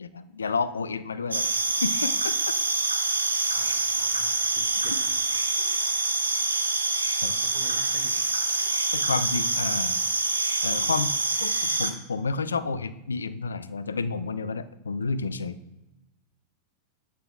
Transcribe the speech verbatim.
เดี๋ยวเดี๋ยวลองโอเอ็นมาด้วยเป็นความจริงอ่าแต่ความผมผมไม่ค่อยชอบ โอ เอส บี เอ็ม เท่าไหร่อาจจะเป็นผมคนเดียวก็ได้ผมรู้สึกเฉย